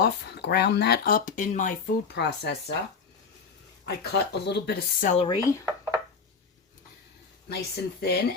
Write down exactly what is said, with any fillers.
off, ground that up in my food processor. I cut a little bit of celery, nice and thin,